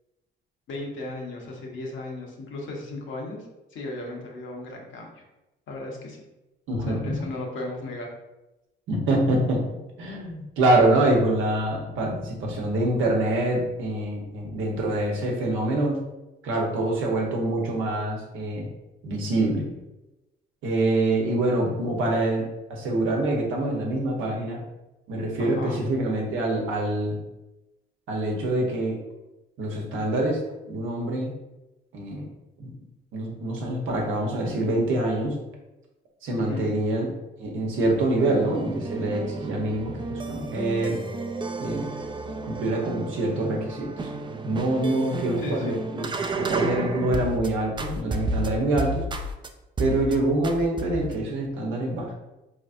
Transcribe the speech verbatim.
veinte años, hace diez años, incluso hace cinco años, sí, obviamente ha habido un gran cambio. La verdad es que sí. O sea, eso no lo podemos negar. Claro, ¿no? Y con la participación de Internet eh, eh, dentro de ese fenómeno, claro, todo se ha vuelto mucho más eh, visible. Eh, y bueno, como para asegurarme de que estamos en la misma página, me refiero Ajá. específicamente al, al, al hecho de que los estándares de un hombre, eh, unos, unos años para acá, vamos a decir veinte años, se Ujú. mantenían en, en cierto nivel, ¿no? Donde se le exigía mínimo que pues, una mujer eh, cumpliera con ciertos requisitos. No digo que los, Sí, sí. los estándares no eran muy altos, no eran estándares muy altos, pero llegó un momento en el que esos estándares bajaron